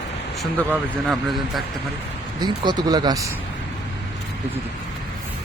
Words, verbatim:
সুন্দরভাবে যেন আমরা যেন থাকতে পারি। দেখি কতগুলো গাছ,